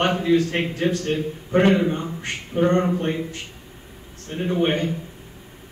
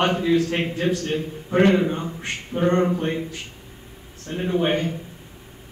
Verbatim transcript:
All I have to do is take dipstick, put it in her mouth, put it on a plate, send it away.